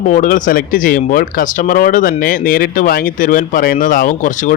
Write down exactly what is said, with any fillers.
ബോർഡുകൾ സെലക്ട് ചെയ്യുമ്പോൾ കസ്റ്റമറോട് തന്നെ നേരിട്ട് വാങ്ങി തരുവാൻ പറയുന്നതാവും കുറച്ചുകൂടി